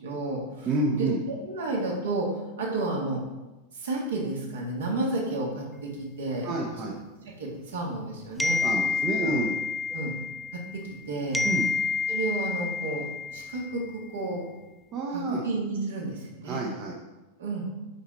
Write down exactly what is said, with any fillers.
で、県外だと、あとはあの、鮭ですかね、生鮭を買ってきて、はいはい。鮭ってサーモンですよね。サーモンですね、うん。うん、買ってきて、うん。それをあの、こう、四角くこう、角あ切りにするんですよあ。はいね。はい。うん。